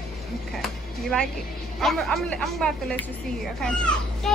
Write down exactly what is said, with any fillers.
Okay. You like it? I'm, I'm, I'm about to let you see it, okay?